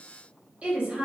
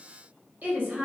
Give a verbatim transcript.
It is high